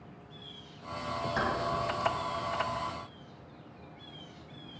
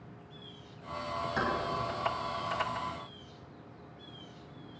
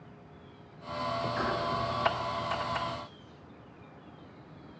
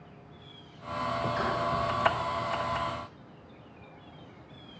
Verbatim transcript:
(no speech)